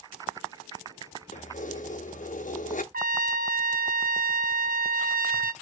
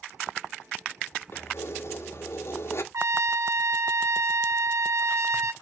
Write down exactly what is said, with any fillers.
(no speech)